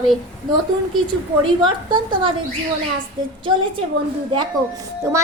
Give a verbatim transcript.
নতুন কিছু পরিবর্তন তোমাদের জীবনে আসতে চলেছে বন্ধু। দেখো তোমার